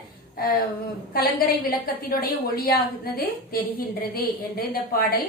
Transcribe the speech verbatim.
கலங்கரை விளக்கத்தினுடைய ஒளியானது தெரிகின்றது என்று இந்த பாடல்